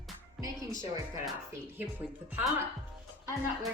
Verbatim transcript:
making sure we've got our feet hip width apart and that we're